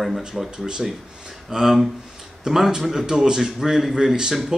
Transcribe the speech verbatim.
very much like to receive. Um, the management of doors is really, really simple.